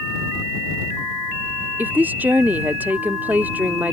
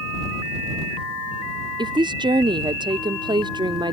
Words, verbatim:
If this journey had taken place during my